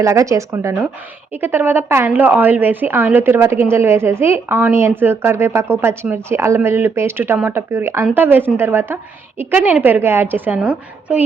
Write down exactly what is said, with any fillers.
ఇలాగా చేసుకుంటాను. ఇక తర్వాత ప్యాన్లో ఆయిల్ వేసి ఆయిల్లో తిరువాత గింజలు వేసేసి ఆనియన్స్, కరివేపాకు, పచ్చిమిర్చి, అల్లం వెల్లుల్లి పేస్ట్, టమాటా ప్యూరీ అంతా వేసిన తర్వాత ఇక్కడ నేను పెరుగు యాడ్ చేశాను. సో